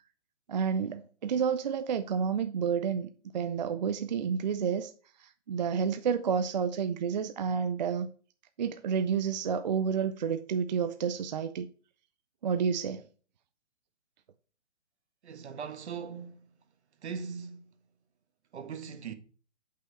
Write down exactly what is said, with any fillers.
And it is also like an economic burden. When the obesity increases, the healthcare costs also increases, and uh, it reduces the overall productivity of the society. What do you say? Yes, and also this obesity